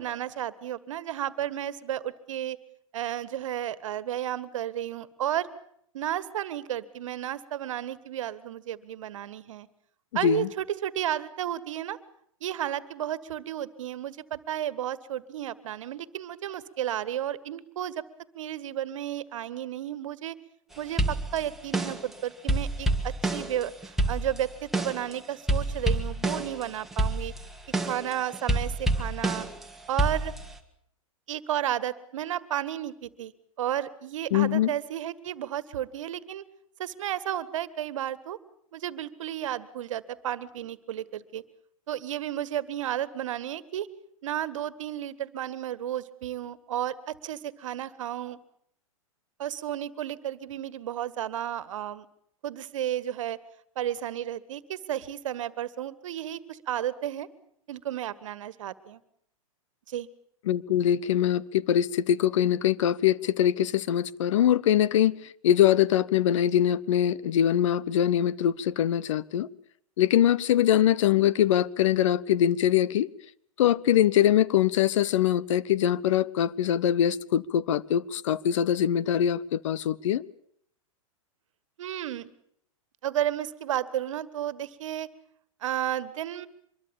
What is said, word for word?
बनाना चाहती हूँ अपना, जहाँ पर मैं सुबह उठ के अ, जो है अ, व्यायाम कर रही हूँ और नाश्ता नहीं करती मैं, नाश्ता बनाने की भी आदत मुझे अपनी बनानी है। और जी। ये छोटी-छोटी आदतें होती हैं ना, ये हालाँकि बहुत छोटी होती हैं, मुझे पता है बहुत छोटी हैं अपनाने में, लेकिन मुझे मुश्किल आ रही है और इनको जब तक मेरे जीवन में ये आएँगी नहीं, मुझे मुझे पक्का यकीन है खुद पर कि मैं एक अच्छी व्य अ, जो व्यक्तित्व बनाने का सोच रही हूँ, वो नहीं बना पाऊँगी। कि खाना समय से खाना और एक और आदत, मैं ना पानी नहीं पीती और ये हुँ, आदत हुँ। ऐसी है कि ये बहुत छोटी है, लेकिन सच में ऐसा होता है कई बार तो मुझे बिल्कुल ही याद भूल जाता है पानी पीने को लेकर के। तो ये भी मुझे अपनी आदत बनानी है कि ना दो तीन लीटर पानी मैं रोज़ पीऊँ और अच्छे से खाना खाऊँ और सोने को लेकर के भी मेरी बहुत ज़्यादा अ, खुद से जो है परेशानी रहती है कि सही समय पर सोऊँ। तो यही कुछ आदतें हैं जिनको मैं अपनाना चाहती हूँ। जी। बिल्कुल, देखिए मैं आपकी परिस्थिति को कहीं न कहीं काफ़ी अच्छे तरीके से समझ पा रहा हूँ और कहीं न कहीं ये जो आदत आपने बनाई जिन्हें अपने जीवन में आप जो है नियमित रूप से करना चाहते हो। लेकिन मैं आपसे भी जानना चाहूँगा कि बात करें अगर आपकी दिनचर्या की, तो आपकी दिनचर्या में कौन-सा ऐसा समय होता है कि जहाँ पर आप काफ़ी ज़्यादा व्यस्त खुद को पाते हो, काफ़ी ज़्यादा ज़िम्मेदारी आपके पास होती है? हुँ, अगर मैं इसकी बात करूँ ना तो देखिए अ, दिन